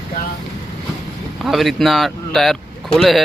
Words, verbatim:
આવી રીતના ટાયર ખોલે છે।